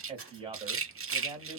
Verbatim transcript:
as the other, so then we